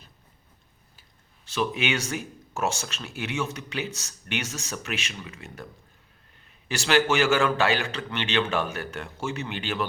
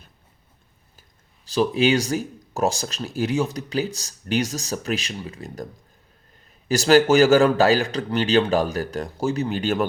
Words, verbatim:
So A is the cross-sectional area of the plates, D is the separation between them. इसमें कोई अगर हम dielectric medium डाल देते हैं, कोई भी मीडियम